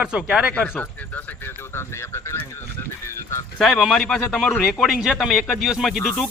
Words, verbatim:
કરશો ક્યારે કરશો સાહેબ? અમારી પાસે તમારું રેકોર્ડિંગ છે. તમે એક જ દિવસમાં કીધું હતું